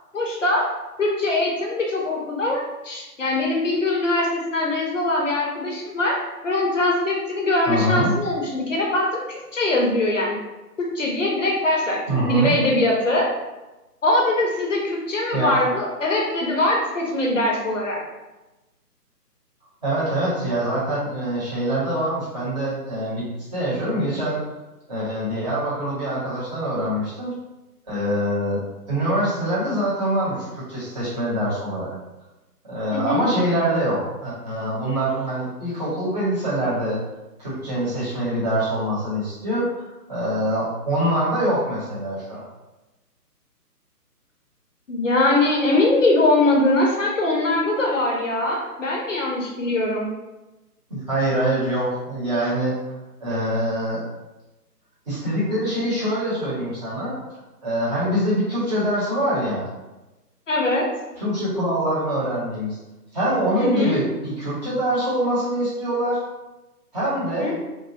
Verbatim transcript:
Sonuçta Türkçe eğitim birçok okulda yapmış. Yani benim Bingöl Üniversitesi'nden mezun olan bir arkadaşım var. Ben onun transkriptini görme şansım olmuş. Bir kere baktım Türkçe yazıyor yani. Türkçe diye direkt ders var. Türk dili ve edebiyatı. Aa dedim sizde Kürtçe mi evet. vardı? Evet dedi var seçmeli ders olarak. Evet evet ya zaten e, şeylerde varmış. Ben de e, Bitlis'te yaşıyorum. Geçen e, Diyarbakırlı bir arkadaştan öğrenmiştim. E, üniversitelerde zaten varmış Kürtçe seçmeli ders olarak. E, ama şeylerde yok. E, bunlar hani ilkokul ve liselerde Kürtçenin seçmeli bir ders olmasını istiyor. E, onlarda yok mesela şu an. Yani emin miyim olmadığına? Sanki onlarda da var ya. Ben mi yanlış biliyorum? Hayır hayır yok. Yani e, istedikleri şeyi şöyle söyleyeyim sana. E, hani bizde bir Türkçe dersi var ya. Evet. Türkçe kurallarını öğrendiğimiz. Hem onun gibi bir Kürtçe dersi olmasını istiyorlar. Hem de